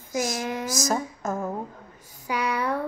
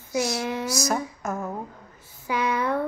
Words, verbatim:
So. So.